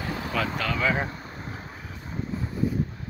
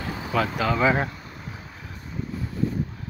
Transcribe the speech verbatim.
One tower.